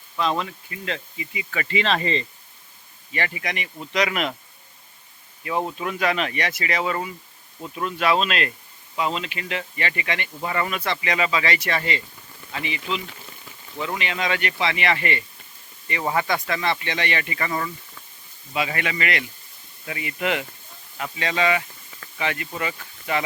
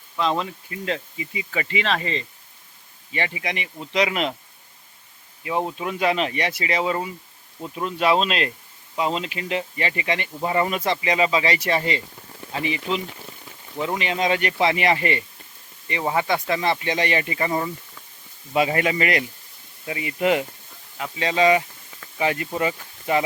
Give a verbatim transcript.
पावनखिंड किती कठीण आहे या ठिकाणी उतरणं किंवा उतरून जाणं, या शिड्यावरून उतरून जाऊ नये. पावनखिंड या ठिकाणी उभा राहूनच आपल्याला बघायचे आहे आणि इथून वरून येणारं जे पाणी आहे ते वाहत असताना आपल्याला या ठिकाणावरून बघायला मिळेल. तर इथं आपल्याला काळजीपूर्वक चाला